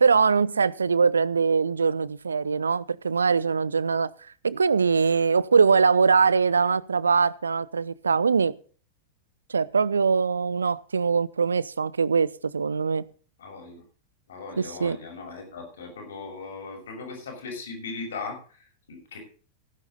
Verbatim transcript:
Però non sempre ti vuoi prendere il giorno di ferie, no? Perché magari c'è una giornata e quindi oppure vuoi lavorare da un'altra parte, da un'altra città, quindi cioè, è proprio un ottimo compromesso anche questo, secondo me. Ha voglia, ha Sì, voglia, ha sì. voglia, no, esatto, è proprio, è proprio questa flessibilità che